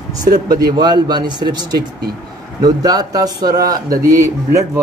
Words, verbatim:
صرف په دیوال باندې صرف سټیک دي. نو دا تاسو سره د دې بلډ